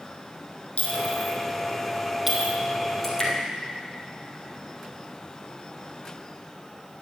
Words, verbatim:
(no speech)